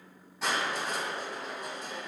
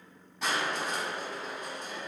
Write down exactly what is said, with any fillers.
(no speech)